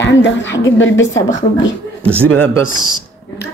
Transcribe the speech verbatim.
عندها حاجات بلبسها بخرج بيها. بس دي بنات بس.